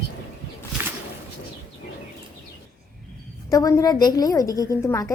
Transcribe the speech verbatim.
তো বন্ধুরা দেখলেই ওইদিকে কিন্তু মাকে